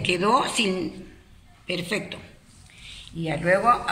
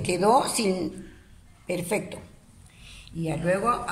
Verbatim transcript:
Quedó sin... perfecto. Y luego